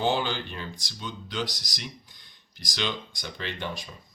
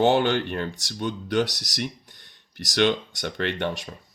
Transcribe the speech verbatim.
voir, là, il y a un petit bout d'os ici. Puis ça, ça peut être dans le chemin.